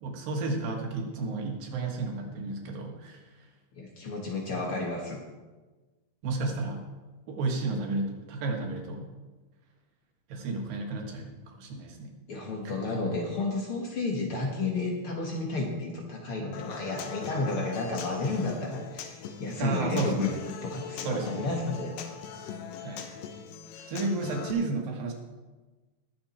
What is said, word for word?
僕、ソーセージ買うときいつも一番安いの買ってるんですけど、いや、気持ちめっちゃわかります。もしかしたら、お美味しいの食べると、高いの食べると、安いの買えなくなっちゃうかもしれないですね。いや、本当なので、本当ソーセージだけで楽しみたいっていうと高いので、まあ野菜炒めとかでなんか混ぜるんだったら、安いのああ、レトルそうですね。トとかってそうですね。皆さんね。はい。ちなみにごめんなさい、チーズの話